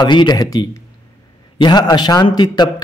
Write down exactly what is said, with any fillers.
हावी रहती। यह अशांति तब